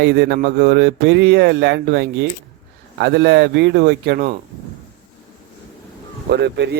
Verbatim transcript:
இது நமக்கு ஒரு பெரிய லேண்ட் வாங்கி அதில் வீடு வைக்கணும், ஒரு பெரிய